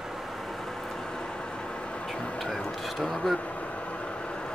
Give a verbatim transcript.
Turn tail to starboard.